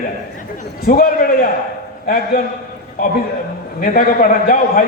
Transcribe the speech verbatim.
sugar বেড়ে যায়, একজন অফিস নেতাকে পাঠান, যাও ভাই